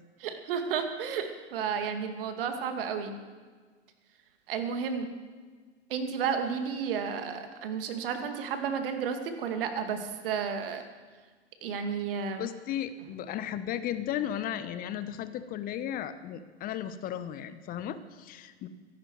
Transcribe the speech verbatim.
فيعني الموضوع صعب قوي. المهم، انتي بقى قوليلي، آه، انا مش مش عارفه انتي حابه مجال دراستك ولا لا، بس آه، يعني آه، بصي، ب- انا حباه جدا، وانا يعني انا دخلت الكليه م- انا اللي مختاراها، يعني فاهمه.